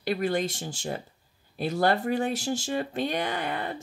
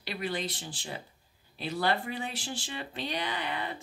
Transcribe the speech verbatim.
a relationship. A love relationship? Yeah,